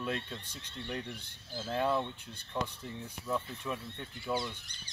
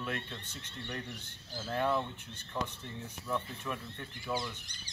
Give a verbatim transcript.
leak of sixty litres an hour, which is costing us roughly two hundred and fifty dollars